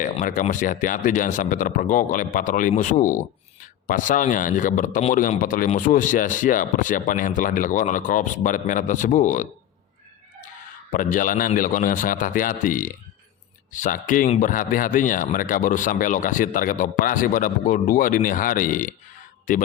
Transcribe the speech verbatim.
mereka mesti hati-hati jangan sampai terpergok oleh patroli musuh. Pasalnya, jika bertemu dengan patroli musuh, sia-sia persiapan yang telah dilakukan oleh Korps Baret Merah tersebut. Perjalanan dilakukan dengan sangat hati-hati. Saking berhati-hatinya, mereka baru sampai lokasi target operasi pada pukul dua dini hari.